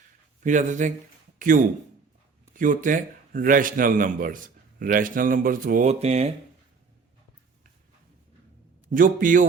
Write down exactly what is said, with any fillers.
फिर आते थे क्यू। क्यू होते हैं रैशनल नंबर्स। रैशनल नंबर्स वो होते हैं जो पी ओ